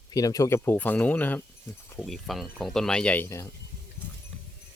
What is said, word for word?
พี่นำโชคจะผูกฝั่งนู้นนะครับผูกอีกฝั่งของต้นไม้ใหญ่นะครับ